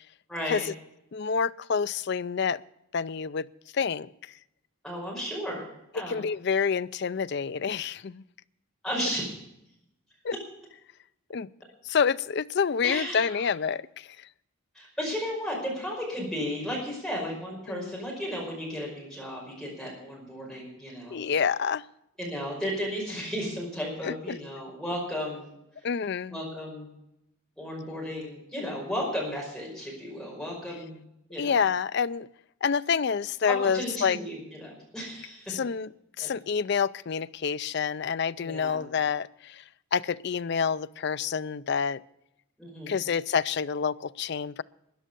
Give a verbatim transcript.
'Cause it's Right. more closely knit than you would think. Oh, I'm sure. It can Um be very intimidating. I'm su And so it's it's a weird dynamic. But you know what? There probably could be, like you said, like, one person like, you know, when you get a new job, you get that onboarding, you know Yeah. you know, there there needs to be some type of, you know, welcome Mhm. welcome onboarding, you know, welcome message, if you will. Welcome, you know Yeah, and and the thing is there welcome to was, the like team, you you know. some Yeah. some email communication, and I do know Yeah. that I could email the person that Mhm. 'cause it's actually the local chamber.